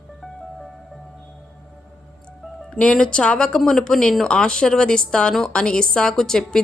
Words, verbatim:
నేను చావక మునుపు నిన్ను ఆశీర్వదిస్తాను అని ఇస్సాకు చెప్పి